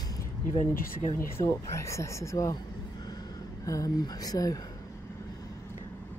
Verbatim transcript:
You've energies to go in your thought process as well. Um, so